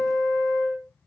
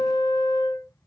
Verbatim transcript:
(no speech)